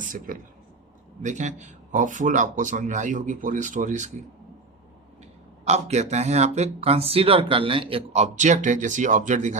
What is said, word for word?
Civil. देखें, hopeful आपको समझ में आई होगी पूरी स्टोरीज की। अब कहते हैं यहाँ पे कंसीडर कर लें, एक ऑब्जेक्ट है, जैसे ये ऑब्जेक्ट दिखाई